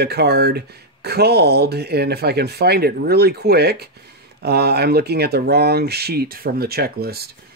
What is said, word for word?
a card called, and if I can find it really quick, uh, I'm looking at the wrong sheet from the checklist.